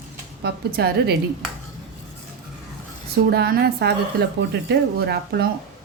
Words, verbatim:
பப்புச்சாறு ready. சூடான சாதத்தில் போட்டுட்டு ஒரு அப்பளம்